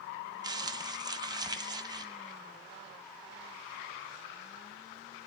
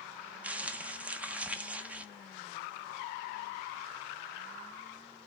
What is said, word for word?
(no speech)